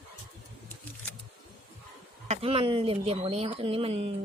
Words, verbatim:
ให้มันเหลี่ยมๆกว่านี้ครับตรงนี้มัน